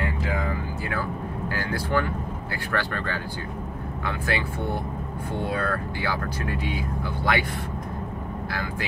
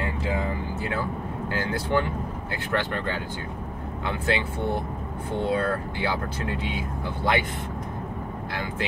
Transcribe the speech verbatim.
And, um, you know, and in this one, express my gratitude. I'm thankful for the opportunity of life. I'm thankful